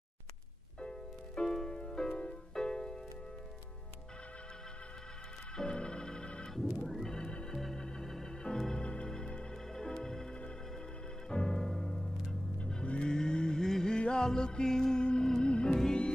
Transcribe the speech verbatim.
We are looking